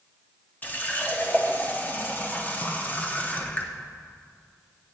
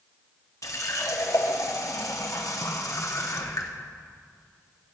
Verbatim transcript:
(no speech)